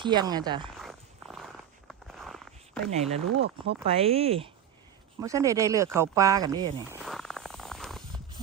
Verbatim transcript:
เที่ยงไงจ้ะไปไหนล่ะลูกเขาไปเมื่อฉันได้ได้เลือกเขาปลากันนี่นี่